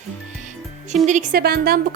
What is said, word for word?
Şimdilik ise benden bu